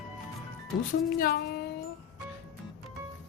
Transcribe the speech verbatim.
웃음냥.